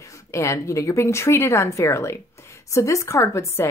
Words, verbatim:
and, you know, you're being treated unfairly. So this card would say,